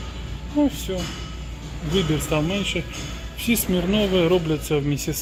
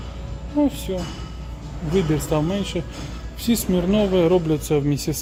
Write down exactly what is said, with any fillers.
Ну все, вибір став менше. Всі Смірнови робляться в Місісипі.